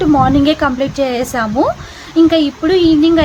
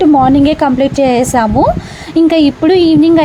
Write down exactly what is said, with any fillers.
మార్నింగే కంప్లీట్ చేసాము. ఇంకా ఇప్పుడు ఈవినింగ్